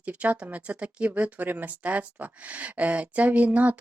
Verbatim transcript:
дівчатами, це такі витвори мистецтва. Ця війна